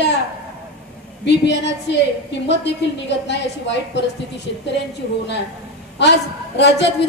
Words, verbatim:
बी बियाणाची किंमत देखील निघत नाही अशी वाईट परिस्थिती शेतकऱ्यांची होणार आज राज्यात।